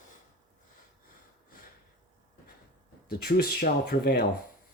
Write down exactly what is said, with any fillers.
The truth shall prevail.